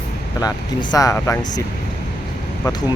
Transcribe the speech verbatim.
ตลาดกินซ่ารังสิตปทุม